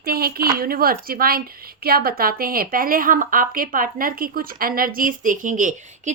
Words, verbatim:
देखते हैं कि यूनिवर्स डिवाइन क्या बताते हैं। पहले हम आपके पार्टनर की कुछ एनर्जीज देखेंगे कि